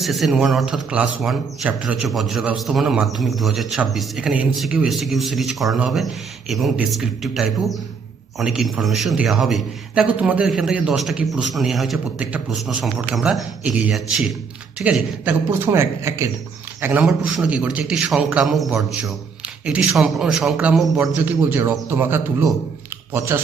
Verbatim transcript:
Session one অর্থাৎ class one chapter হচ্ছে বজ্র ব্যবস্থাপনা মাধ্যমিক দু হাজার ছাব্বিশ। এখানে এমসিকিউ এসিকিউ সিরিজ করানো হবে এবং ডেসক্রিপটিভ টাইপও অনেক ইনফরমেশন দেওয়া হবে। দেখো তোমাদের এখান থেকে দশটা কি প্রশ্ন নেওয়া হয়েছে, প্রত্যেকটা প্রশ্ন সম্পর্কে আমরা এগিয়ে যাচ্ছি। ঠিক আছে, দেখো প্রথম এক একের এক নম্বর প্রশ্ন কি করছে, একটি সংক্রামক বর্জ্য একটি সংক্রামক বর্জ্য কি বলছে, রক্তমাখা তুলো, পচা